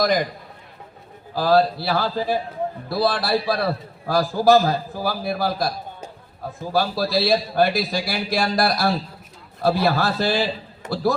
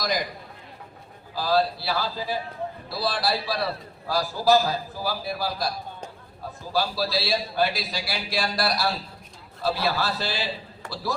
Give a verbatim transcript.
और यहाँ से दो अढ़ाई पर शुभम है, शुभम निर्मलकर, शुभम को चाहिए तीस सेकंड के अंदर अंक। अब यहाँ से